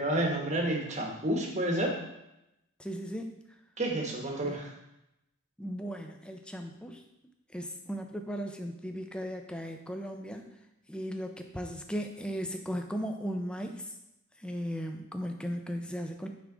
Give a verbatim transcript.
¿Pero de nombre de champús puede ser? Sí, sí, sí. ¿Qué es eso? Cuéntame. Bueno, el champús es una preparación típica de acá de Colombia y lo que pasa es que eh, se coge como un maíz, eh, como el que, el que se hace con